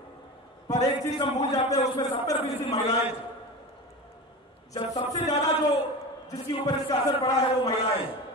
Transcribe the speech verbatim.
पर एक चीज हम भूल जाते हैं, उसमें सत्तर फीसदी महिलाएं। जब सबसे ज्यादा जो जिसके ऊपर इसका असर पड़ा है वो महिलाएं।